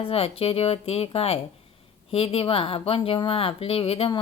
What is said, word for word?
आश्चर्य ते काय? हे देवा, आपण जेव्हा आपले वेद